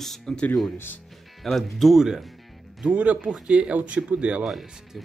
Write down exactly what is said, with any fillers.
anteriores. Ela dura, dura porque é o tipo dela. Olha, você tem